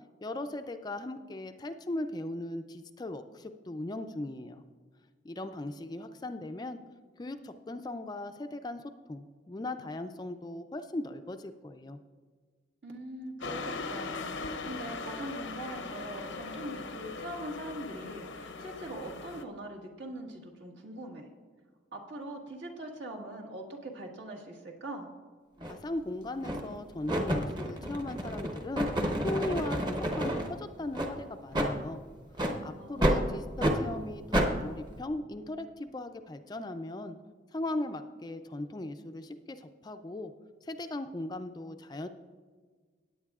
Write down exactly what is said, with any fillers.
여러 세대가 함께 탈춤을 배우는 디지털 워크숍도 운영 중이에요. 이런 방식이 확산되면 교육 접근성과 세대 간 소통, 문화 다양성도 훨씬 넓어질 거예요. 음, 그렇겠다. 근데 다른 문화에서 전통 미술을 체험한 사람들이 실제로 어떤 변화를 느꼈는지도 좀 궁금해. 앞으로 디지털 체험은 어떻게 발전할 수 있을까? 가상 공간에서 전통 예술을 체험한 사람들은 흥미와 소속감이 커졌다는 사례가 많아요. 앞으로 디지털 체험이 더 몰입형, 인터랙티브하게 발전하면 상황에 맞게 전통 예술을 쉽게 접하고 세대 간 공감도 자연